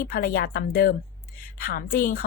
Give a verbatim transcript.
ภรรยาตามเดิมถามจริงเขา